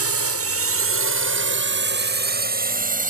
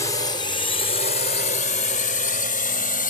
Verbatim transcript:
(no speech)